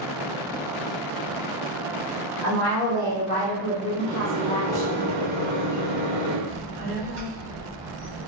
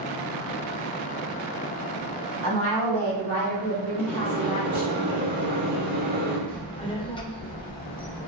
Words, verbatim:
A mile away, the rider who had ridden past the action. Ano to?